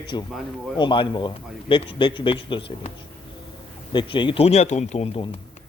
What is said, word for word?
맥주. 많이 먹어요? 어, 많이 먹어. 맥주, 맥주, 맥주 들었어요, 맥주. 맥주. 이게 돈이야, 돈, 돈, 돈.